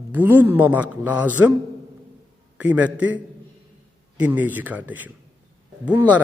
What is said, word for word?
bulunmamak lazım kıymetli dinleyici kardeşim. Bunlara